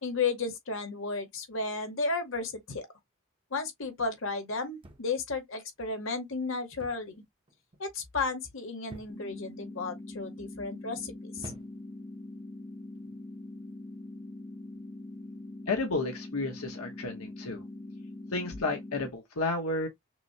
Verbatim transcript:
Ingredient trend works when they are versatile. Once people try them, they start experimenting naturally. It's fun seeing an ingredient evolve through different recipes. Edible experiences are trending too. Things like edible flour,